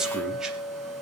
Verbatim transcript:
Scrooge.